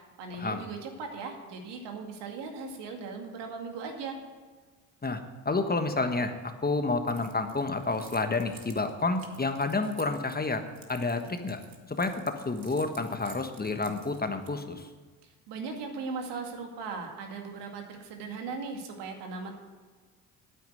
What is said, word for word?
Panennya juga Paham. cepat ya, jadi kamu bisa lihat hasil dalam beberapa minggu aja. Nah, lalu kalau misalnya aku mau tanam kangkung atau selada nih di balkon yang kadang kurang cahaya, ada trik nggak supaya tetap subur tanpa harus beli lampu tanam khusus? Banyak yang punya masalah serupa. Ada beberapa trik sederhana nih supaya tanaman